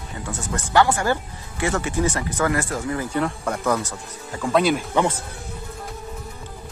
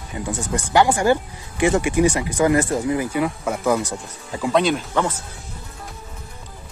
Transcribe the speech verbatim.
Entonces pues vamos a ver qué es lo que tiene San Cristóbal en este dos mil veintiuno para todos nosotros. Acompáñenme, vamos.